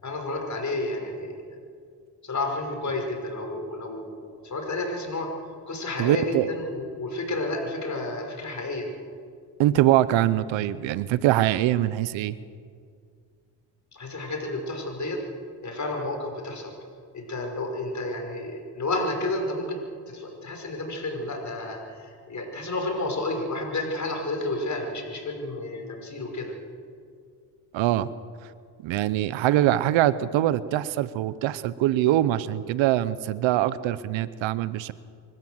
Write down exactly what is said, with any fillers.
انا اتفرجت عليه يعني بصراحه فيلم كويس جدا، لو لو اتفرجت عليه تحس ان هو قصه طب حقيقيه انت جدا، والفكره لا الفكره فكره حقيقيه. انطباعك عنه طيب، يعني فكرة حقيقية من حيث ايه؟ بحيث الحاجات اللي بتحصل ديت هي فعلا مواقف بتحصل. انت لو انت يعني لوهلك كده انت ممكن تتف- تحس ان ده مش فيلم، لا ده يعني تحس ان هو فيلم وثائقي، واحد بيحكي حاجه حصلت له بالفعل، مش مش فيلم تمثيل وكده. اه، يعني حاجة حاجة تعتبر بتحصل، فهو بتحصل كل يوم، عشان كده متصدقة اكتر في ان هي تتعمل بالشكل